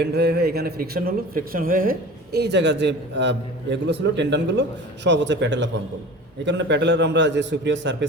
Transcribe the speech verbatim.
Bend হয়ে হয়ে এখানে ফ্রিকশন হলো, ফ্রিকশন হয়ে হয়ে এই জায়গায় যে এগুলো ছিল টেন্ডনগুলো সব হচ্ছে প্যাটেলা ফর্ম করলো। এই কারণে প্যাটেলার আমরা যে সুপিরিয়র সারফেস